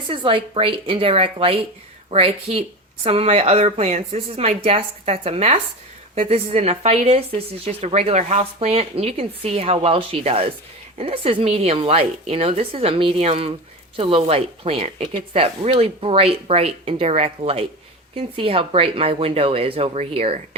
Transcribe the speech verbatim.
This is like bright indirect light where I keep some of my other plants. This is my desk that's a mess, but this is an Aphytis. This is just a regular house plant, and you can see how well she does. And this is medium light. You know, this is a medium to low light plant. It gets that really bright, bright indirect light. You can see how bright my window is over here.